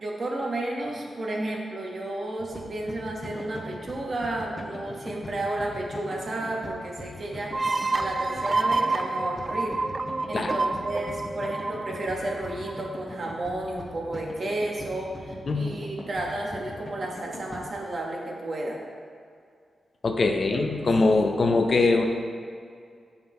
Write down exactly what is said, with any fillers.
Yo por lo menos, por ejemplo, yo si pienso en hacer una pechuga, no siempre hago la pechuga asada porque sé que ya a la tercera vez ya me va a aburrir. Entonces, por ejemplo, prefiero hacer rollito con jamón y un poco de queso y trato de hacerle como la salsa más saludable que pueda. Ok, como, como que